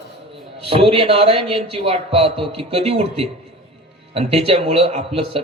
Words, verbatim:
सूर्यनारायण यांची वाट पाहतो की कधी उठते, आणि त्याच्यामुळं आपलं